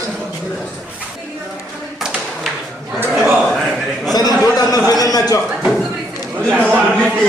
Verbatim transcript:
ಸರಿ ಬೋಟ್ ಅನ್ನ final match